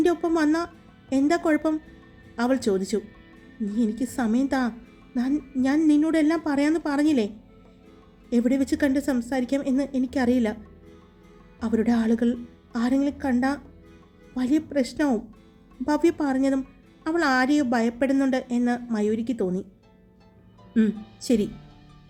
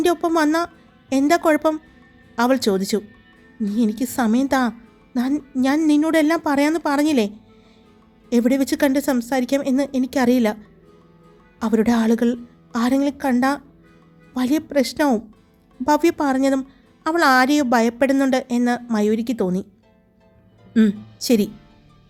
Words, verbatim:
എൻ്റെ ഒപ്പം വന്നാ എന്താ കുഴപ്പം? അവൾ ചോദിച്ചു. നീ എനിക്ക് സമയം താ, ഞാൻ ഞാൻ നിന്നോടെല്ലാം പറയാമെന്ന് പറഞ്ഞില്ലേ. എവിടെ വെച്ച് കണ്ട് സംസാരിക്കാം എന്ന് എനിക്കറിയില്ല. അവരുടെ ആളുകൾ ആരെങ്കിലും കണ്ടാൽ വലിയ പ്രശ്നവും. ഭവ്യ പറഞ്ഞതും അവൾ ആരെയോ ഭയപ്പെടുന്നുണ്ട് എന്ന് മയൂരിക്ക് തോന്നി. ശരി,